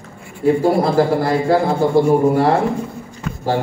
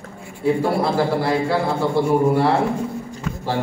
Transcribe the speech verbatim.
hitung ada kenaikan atau penurunan